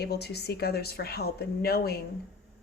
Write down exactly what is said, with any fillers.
able to seek others for help and knowing